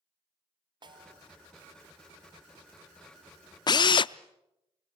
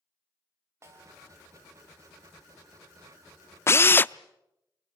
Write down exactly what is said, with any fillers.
(no speech)